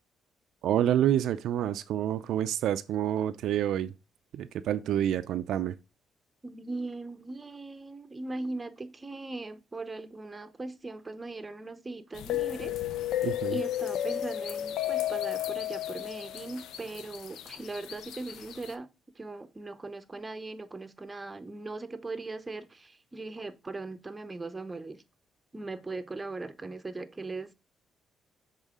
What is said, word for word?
Hola Luisa, ¿qué más? ¿Cómo, cómo estás? ¿Cómo te ha ido hoy? ¿Qué qué tal tu día? Contame. Bien, bien. Imagínate que por alguna cuestión pues me dieron unos días libres y Ujú. estaba pensando en pues pasar por allá por Medellín, pero ay, la verdad si te soy sincera, yo no conozco a nadie, no conozco nada, no sé qué podría hacer. Y yo dije, pronto mi amigo Samuel me puede colaborar con eso ya que él es